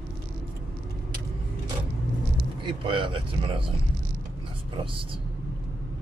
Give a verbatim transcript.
I pojadę tym razem na wprost.